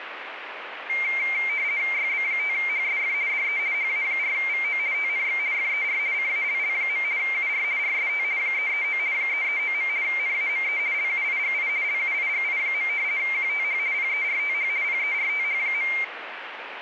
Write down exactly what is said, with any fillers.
(no speech)